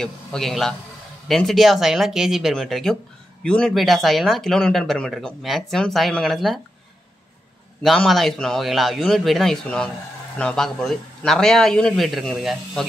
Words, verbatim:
ஓகேங்களா. Density of சாயில்னா KG per metre cube. Unit weight of சாயில்னா kilo Newton per metre cube. Maximum soil மங்கனத்தில் gamma தான் use பண்ணுவாங்க. ஓகேங்களா. Unit wait தான் use பண்ணுவாங்க. நம்ம பார்க்க போகிறது நிறையா யூனிட் வெயிட் இருக்குதுங்க. ஓகே.